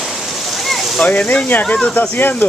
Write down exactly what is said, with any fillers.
Oye, niña, ¿qué tú estás haciendo?